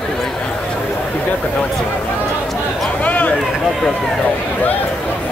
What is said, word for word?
You got the help. Yeah, you can upgrade the help.